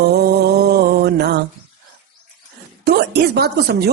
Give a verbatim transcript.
ना। तो इस बात को समझो